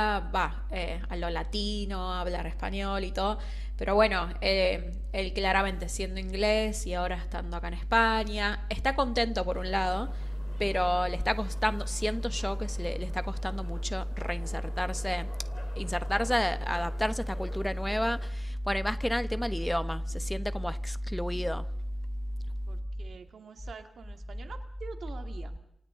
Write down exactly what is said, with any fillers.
va, eh, a lo latino, hablar español y todo, pero bueno, eh, él claramente siendo inglés y ahora estando acá en España, está contento por un lado, pero le está costando, siento yo que se le, le está costando mucho reinsertarse, insertarse, adaptarse a esta cultura nueva. Bueno, y más que nada el tema del idioma, se siente como excluido. Porque como está con el español, no ha aprendido todavía.